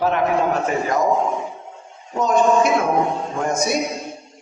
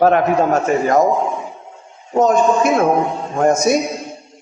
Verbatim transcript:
para a vida material? Lógico que não, não é assim?